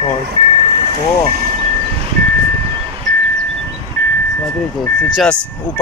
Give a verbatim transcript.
Вот. О! Смотрите, вот сейчас упал.